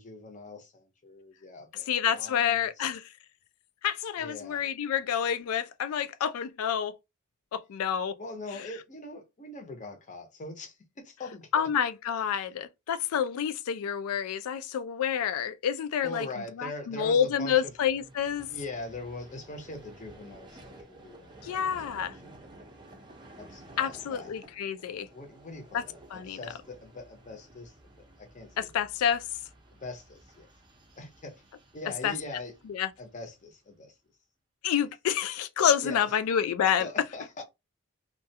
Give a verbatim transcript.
juvenile centers, yeah. See, that's where that's what I was Yeah. worried you were going with. I'm like, "Oh, no. Oh, no." Well, no, it you know, we never got caught, so it's it's all Oh good. my god. That's the least of your worries, I swear. Isn't there, Well, like, right, black there there was a mold in bunch those of places? yeah, there was, especially at the juvenile center, there was a bunch of Yeah. That's that's bad. Absolutely crazy. What what do you call That's that? funny, though. Abscess ab asbestos? I can't say that. Asbestos? Asbestos, yes. Yeah, Asbestos, yeah, yeah. asbestos, asbestos. You close enough, Yes. I knew what you meant.